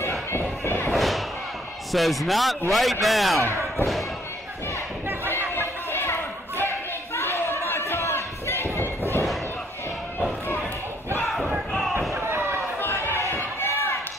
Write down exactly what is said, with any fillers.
says not right now.